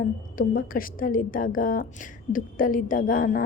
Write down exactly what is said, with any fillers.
ತುಂಬ ಕಷ್ಟದಲ್ಲಿದ್ದಾಗ ದುಃಖದಲ್ಲಿದ್ದಾಗ ನಾನು